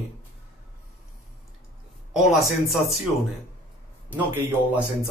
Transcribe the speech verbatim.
ho la sensazione, non che io ho la sensazione,